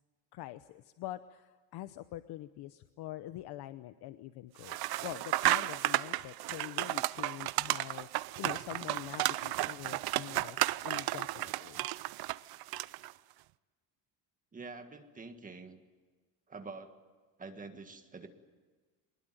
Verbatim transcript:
crisis, but as opportunities for the alignment and even growth. Well, the kind of mindset can really change how, you know, someone navigates work and life indefinitely. Yeah, I've been thinking about identity